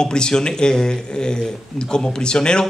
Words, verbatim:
Prisione, eh, eh, como prisionero